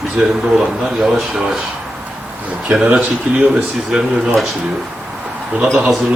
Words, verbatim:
üzerinde olanlar yavaş yavaş kenara çekiliyor ve sizlerin önü açılıyor. Buna da hazırlık